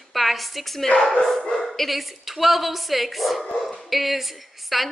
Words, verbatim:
by six minutes. It is twelve oh six. It is